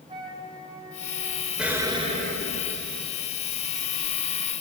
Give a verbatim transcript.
(no speech)